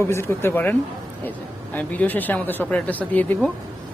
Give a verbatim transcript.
Visit করতে পারেন। এই যে আমি ভিডিও শেষে আমাদের শপের অ্যাড্রেসটা দিয়ে দিব।